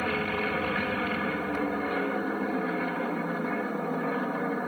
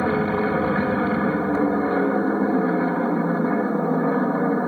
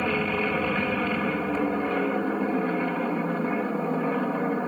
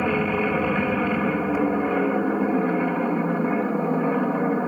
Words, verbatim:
(no speech)